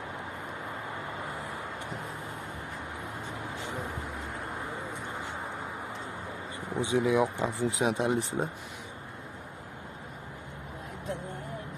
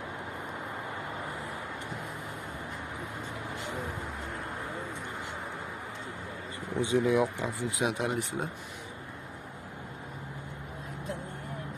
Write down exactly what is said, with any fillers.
O'zingizga yoqqan funksiyani tanlaysizlar.